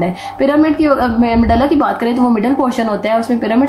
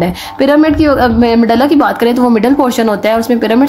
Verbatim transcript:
pyramid की मिडला की बात करें तो वो मिडल पोर्शन होता है, उसमें पिरामिड